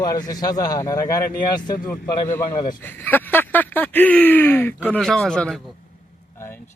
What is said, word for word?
শাহজাহান আর গাড়ি নিয়ে আসছে দুধ পাড়াবে বাংলাদেশ কোনো সমস্যা না।